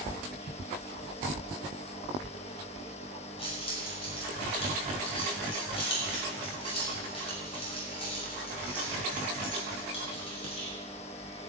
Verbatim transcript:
(no speech)